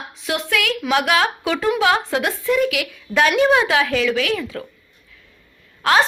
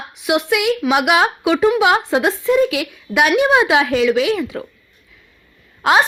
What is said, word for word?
ಸೊಸೆ, ಮಗ, ಕುಟುಂಬ ಸದಸ್ಯರಿಗೆ ಧನ್ಯವಾದ ಹೇಳುವೆ ಎಂದರು.